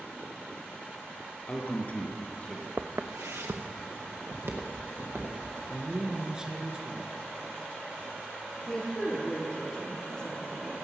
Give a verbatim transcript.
I'll conclude. So, the main answer is no. Yes, you're a great person, as I can tell.